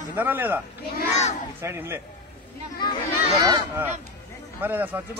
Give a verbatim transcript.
విన్నారా లేదా? ఇటు సైడ్ ఇన్లే మరి స్వచ్ఛ